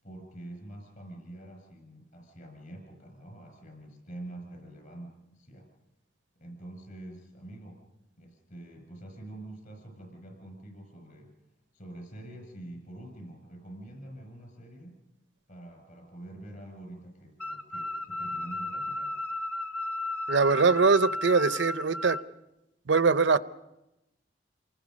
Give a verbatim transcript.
porque es más familiar hacia, hacia mi época, ¿no? Hacia mis temas de relevancia. Entonces, amigo, este, pues ha sido un gustazo platicar contigo sobre, sobre series y por último, recomiéndame una serie para, para poder ver algo ahorita que, que, que terminemos de platicar. La verdad, bro, es lo que te iba a decir. Ahorita vuelve a ver la